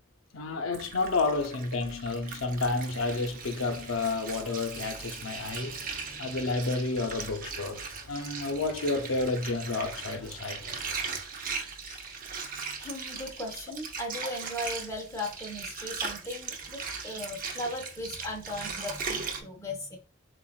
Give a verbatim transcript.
Uh, it's not always intentional. Sometimes I just pick up uh, whatever catches my eye at the library or the bookstore. Um, what's your favorite genre outside the sci-fi? Hmm, good question. I do enjoy a well-crafted mystery, something with a clever twist and turns that keeps you guessing.